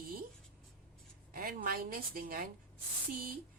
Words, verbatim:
and minus dengan C